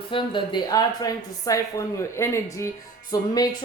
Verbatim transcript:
confirm that they are trying to siphon your energy, so make sure